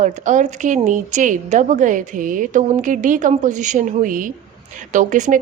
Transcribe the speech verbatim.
अर्थ के नीचे दब गए थे तो उनकी डीकम्पोजिशन हुई, तो किसमें